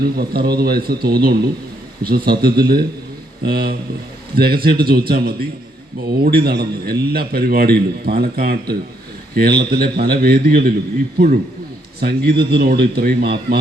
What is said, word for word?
പത്തറുപത് വയസ്സ് തോന്നുള്ളൂ. പക്ഷെ സത്യത്തിൽ രഹസ്യമായിട്ട് ചോദിച്ചാൽ മതി, ഓടി നടന്ന് എല്ലാ പരിപാടിയിലും പാലക്കാട്ട് കേരളത്തിലെ പല വേദികളിലും ഇപ്പോഴും സംഗീതത്തിനോട് ഇത്രയും ആത്മാ